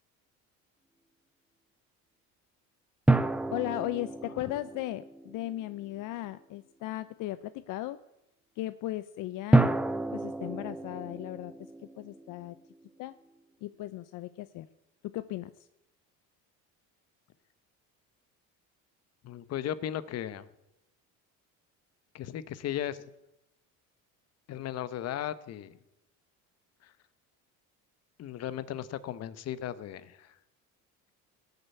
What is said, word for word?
Hola, oye, ¿te acuerdas de, de mi amiga esta que te había platicado? Que pues ella pues está embarazada y la verdad es que pues está chiquita y pues no sabe qué hacer. ¿Tú qué opinas? Mm, Pues yo opino que, que sí, que si ella es, es menor de edad y realmente no está convencida de,